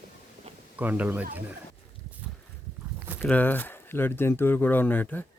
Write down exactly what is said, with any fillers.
కొండల మధ్యన ఇక్కడ ఇలాంటి జంతువులు కూడా ఉన్నాయట.